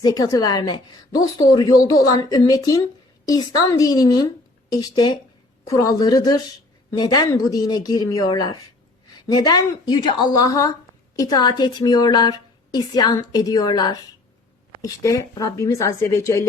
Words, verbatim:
zekatı verme. Dosdoğru yolda olan ümmetin İslam dininin işte kurallarıdır. Neden bu dine girmiyorlar? Neden Yüce Allah'a itaat etmiyorlar, isyan ediyorlar? İşte Rabbimiz Azze ve Celle